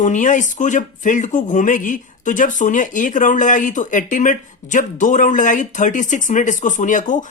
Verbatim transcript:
सोनिया इसको जब फील्ड को घूमेगी तो जब सोनिया एक राउंड लगाएगी तो अठारह मिनट, जब दो राउंड लगाएगी छत्तीस मिनट इसको सोनिया को